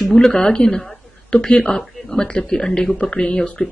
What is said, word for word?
खुशबू लगा के ना तो फिर आप मतलब कि अंडे को पकड़ें या उसके